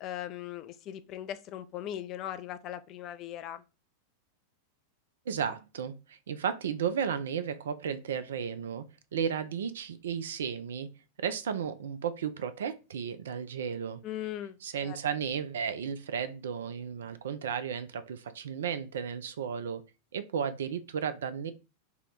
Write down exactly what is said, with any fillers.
uhm, si riprendessero un po' meglio, no, arrivata la primavera. Esatto, infatti dove la neve copre il terreno, le radici e i semi restano un po' più protetti dal gelo. Mh, Senza certo. neve il freddo, in- al contrario, entra più facilmente nel suolo e può addirittura danneggiare